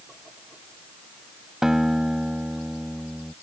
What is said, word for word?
(no speech)